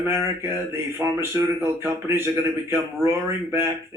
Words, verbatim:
America, the pharmaceutical companies are going to become roaring back.